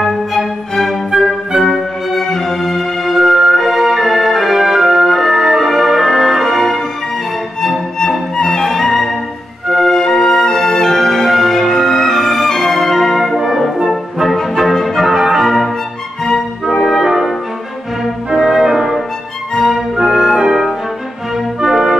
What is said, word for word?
(no speech)